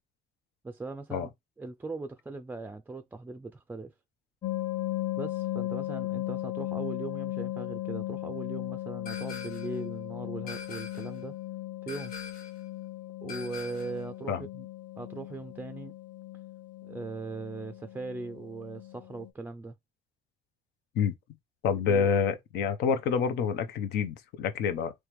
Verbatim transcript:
بس بقى مثلا اه. الطرق بتختلف بقى، يعني طرق التحضير بتختلف. بس فانت مثلا انت مثلا هتروح اول يوم، هي مش هينفع غير كده. هتروح اول يوم مثلا هتقعد بالليل النهار والها والكلام ده في يوم، وهتروح فاهم. يوم هتروح يوم تاني آه، سفاري والصحراء والكلام ده. مم. طب و... آه، يعتبر كده برضه هو الأكل جديد، والأكل يبقى